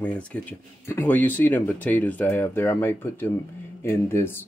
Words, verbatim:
Man's Kitchen. Well, you see them potatoes that I have there. I might put them in this